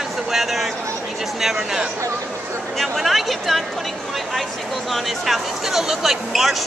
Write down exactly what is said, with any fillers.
The weather, you just never know. Now, when I get done putting my icicles on this house, it's going to look like marshmallows.